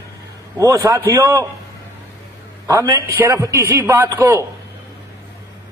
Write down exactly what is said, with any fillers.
वो साथियों, हमें सिर्फ इसी बात को